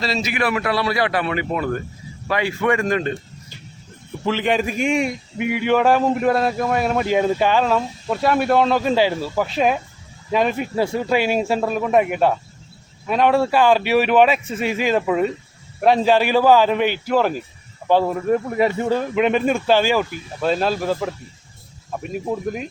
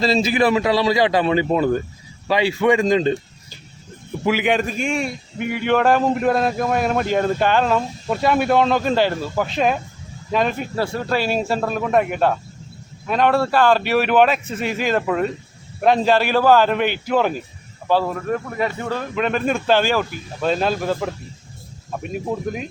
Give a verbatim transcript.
പതിനഞ്ച് കിലോമീറ്ററാണ് നമ്മൾ ചാട്ടാൻ വേണ്ടി പോണത്. വൈഫ് വരുന്നുണ്ട്. പുള്ളിക്കാരത്തേക്ക് വീഡിയോയുടെ മുമ്പിൽ വരാനൊക്കെ ഭയങ്കര മടിയായിരുന്നു. കാരണം കുറച്ച് അമിതവണ്ണമൊക്കെ ഉണ്ടായിരുന്നു. പക്ഷേ ഞാനൊരു ഫിറ്റ്നസ് ട്രെയിനിങ് സെൻറ്ററിൽ കൊണ്ടാക്കിയിട്ടാ. അങ്ങനെ അവിടെ കാർഡിയോ ഒരുപാട് എക്സസൈസ് ചെയ്തപ്പോൾ ഒരു അഞ്ചാറ് കിലോ ഭാരം വെയിറ്റ് കുറഞ്ഞു. അപ്പോൾ അതുകൊണ്ടിട്ട് പുള്ളിക്കാരത്തി ഇവിടെ ഇവിടെ വരെ നിർത്താതെ ഔട്ടി. അപ്പോൾ അതെന്നെ അത്ഭുതപ്പെടുത്തി. അപ്പോൾ ഇനി കൂടുതൽ